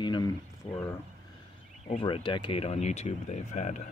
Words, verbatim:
Seen them for over a decade on YouTube. They've had